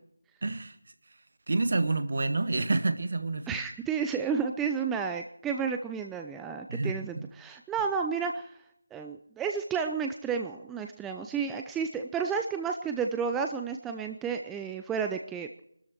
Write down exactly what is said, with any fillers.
¿Tienes alguno bueno? ¿Tienes alguno efectivo? Tienes, tienes una, ¿qué me recomiendas ya? ¿Qué tienes de tu? No, no, mira, eh, ese es claro, un extremo, un extremo, sí, existe, pero sabes que más que de drogas, honestamente, eh, fuera de que